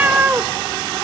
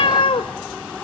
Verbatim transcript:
(no speech)